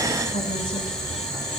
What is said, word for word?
(no speech)